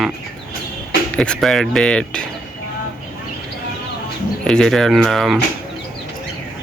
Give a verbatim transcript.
expire date, এই যে এটার নাম,